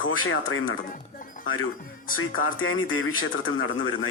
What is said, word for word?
ഘോഷയാത്രയും നടന്നു. അരൂർ ശ്രീ കാർത്യായനി ദേവീക്ഷേത്രത്തിൽ നടന്നുവരുന്ന